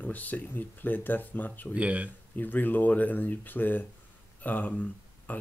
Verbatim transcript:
with City, and you'd play a death match, or you'd, yeah. you'd reload it, and then you'd play. Um,